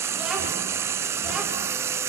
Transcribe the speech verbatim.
(no speech)